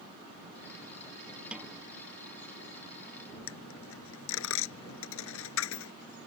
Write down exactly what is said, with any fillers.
(no speech)